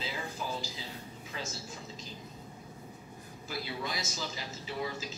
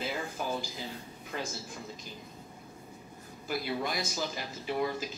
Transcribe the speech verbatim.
There followed him present from the king. But Uriah slept at the door of the